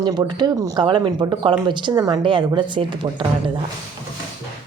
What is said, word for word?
கொஞ்சம் போட்டுட்டு கவலை மீன் போட்டு குழம்பு வச்சுட்டு இந்த மண்டையை அது கூட சேர்த்து போட்டுற வேண்டியதான்.